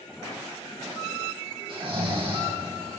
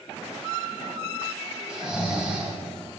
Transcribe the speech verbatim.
(no speech)